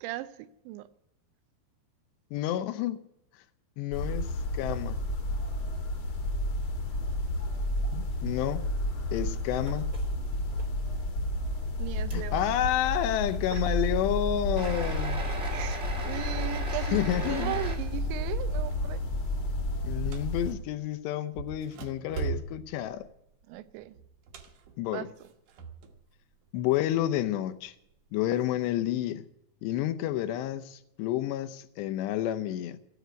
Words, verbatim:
Casi, no. No, no es cama. No es cama. Ni es león. ¡Ah! ¡Camaleón! Sí, casi dije, hombre. Pues es que sí estaba un poco difícil, nunca lo había escuchado. Ok. Voy. Paso. Vuelo de noche, duermo en el día, y nunca verás plumas en ala mía.